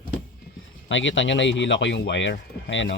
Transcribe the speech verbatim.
Nakikita nyo, nahihila ko yung wire. Ayan o.